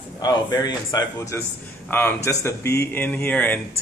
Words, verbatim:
Oh, very insightful. Just, um, just to be in here and